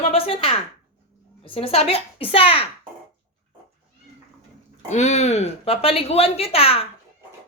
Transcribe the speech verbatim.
Lumabas yun ah. Sinasabi, isa. Hmm, papaliguan kita.